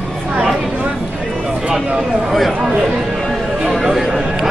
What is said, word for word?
Oh, yeah.